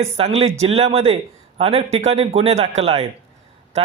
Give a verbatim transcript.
सांगली जिल्ह्यामध्ये अनेक ठिकाणी गुन्हे दाखल आहेत।